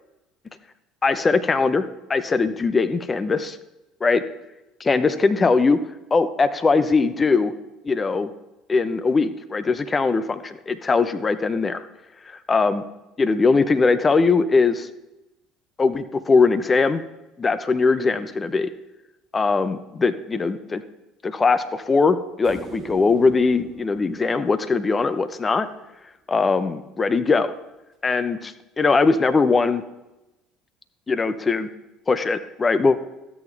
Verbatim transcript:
I set a calendar. I set a due date in Canvas, right? Canvas can tell you, oh, X Y Z due, you know, in a week, right? There's a calendar function. It tells you right then and there. Um, you know, the only thing that I tell you is a week before an exam, that's when your exam's going to be. Um, that, you know, the, the class before, like we go over the, you know, the exam, what's going to be on it, what's not, um, ready, go. And, you know, I was never one, you know, to push it, right? Well,